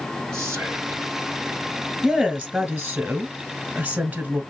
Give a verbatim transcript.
So... Yes, that is so, assented Lord